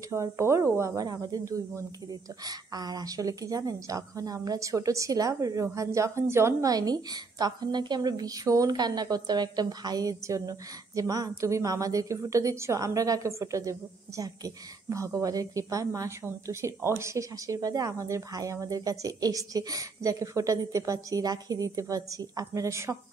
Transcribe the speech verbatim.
হওয়ার পর ও আবার আমাদের দুই বোনকে দিত। আর আসলে কি জানেন, যখন আমরা ছোট ছিলাম, রোহান যখন জন্মায়নি তখন নাকি আমরা ভীষণ কান্না করতাম একটা ভাইয়ের জন্য, যে মা তুমি মামাদেরকে ফুটো দিচ্ছ, আমরা কাকে ফুটো দেবো। যাকে ভগবানের কৃপায় মা সন্তোষীর অশেষ আশীর্বাদে আমাদের ভাই আমাদের কাছে এসছে, যাকে ফোঁটা দিতে পারছি, রাখি দিতে পারছি। আপনারা সব